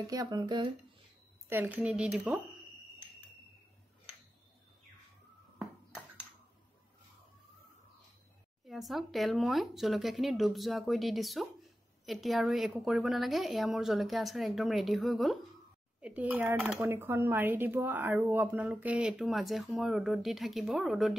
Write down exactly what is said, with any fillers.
কি আপোনালোকে তেলখিনি দি দিব এয়া চাওক তেল মই জলকীয়াখিনি ডুব যোৱাকৈ দি দিছোঁ এতিয়া আৰু একো কৰিব নালাগে এয়া মোৰ জলকীয়া আচাৰ একদম ৰেডি হৈ গ'ল এতিয়া ইয়াৰ ঢাকনিখন মাৰি দিব আৰু আপোনালোকে এটো মাজে সময় ৰ'দত দি থাকিব ৰ'দত